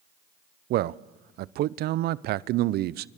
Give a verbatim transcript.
Well, I put down my pack in the leaves